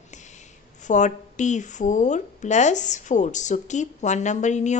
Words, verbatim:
forty-four plus four. So keep one number in your